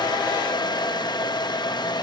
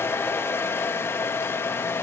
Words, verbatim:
(no speech)